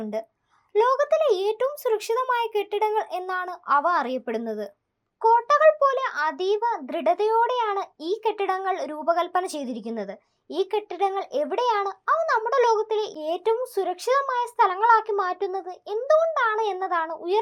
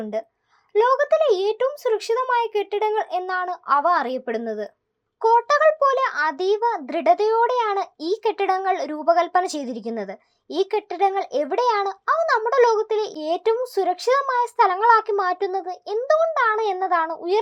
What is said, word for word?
ഉണ്ട്. ലോകത്തിലെ ഏറ്റവും സുരക്ഷിതമായ കെട്ടിടങ്ങൾ എന്നാണ് അവ അറിയപ്പെടുന്നത്. കോട്ടകൾ പോലെ അതീവ ദൃഢതയോടെയാണ് ഈ കെട്ടിടങ്ങൾ രൂപകൽപ്പന ചെയ്തിരിക്കുന്നത്. ഈ കെട്ടിടങ്ങൾ എവിടെയാണ് അവ നമ്മുടെ ലോകത്തിലെ ഏറ്റവും സുരക്ഷിതമായ സ്ഥലങ്ങളാക്കി മാറ്റുന്നത് എന്തുകൊണ്ടാണ് എന്നതാണ് ഉയർ